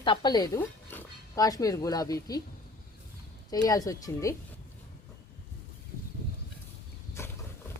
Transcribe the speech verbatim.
తప్పలేదు, కాశ్మీర్ గులాబీకి చేయాల్సి వచ్చింది.